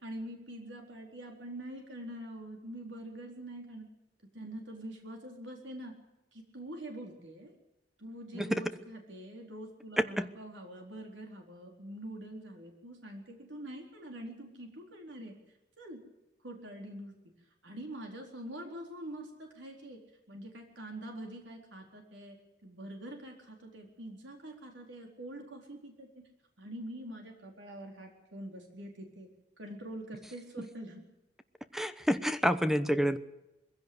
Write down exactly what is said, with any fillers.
आणि मी pizza party आपण नाही करणार आहोत, मी बर्गर्स नाही खाणार. तर त्यांना तर विश्वासच बसेना की तू हे बोलतेय, तू जे रोज खाते, रोज तुला वडापाव हवं, बर्गर हवं, नूडल्स हवे, तू सांगते की तू नाही खाणार आणि तू किटू करणार आहे. चल, खोटारडी नुसती. आणि माझ्या समोर बसून मस्त खायचे. म्हणजे काय कांदा भजी काय खातात आहे, बर्गर काय खातात आहे, पिझ्झा काय खातात आहे, कोल्ड कॉफी पितात आहे. आणि मी माझ्या कपाळावर हात ठेवून बसलीये तिथे, कंट्रोल करते स्वतःला. आपण यांच्याकडे